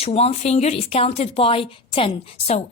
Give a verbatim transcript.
to one finger is counted by ten. So